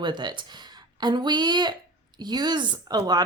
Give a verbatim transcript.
with it. And we use a lot